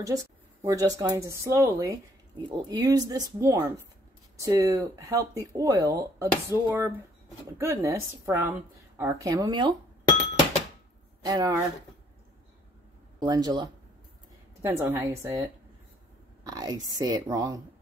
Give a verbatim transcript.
We're just, we're just going to slowly use this warmth to help the oil absorb the goodness from our chamomile and our calendula. Depends on how you say it. I say it wrong.